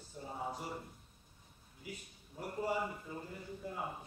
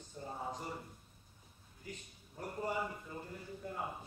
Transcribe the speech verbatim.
Názor. Když molekulární filogenetiku nám